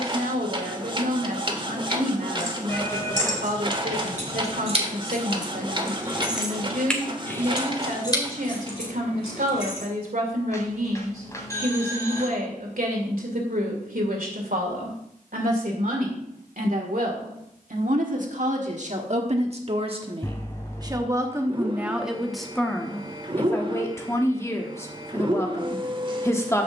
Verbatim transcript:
Now aware that no message on any matter connected with the father's business had come to consignment and the Jew now had little chance of becoming a scholar by these rough and ready means. He was in the way of getting into the groove he wished to follow. I must save money, and I will, and one of those colleges shall open its doors to me, shall welcome whom now it would spurn, if I wait twenty years for the welcome. His thought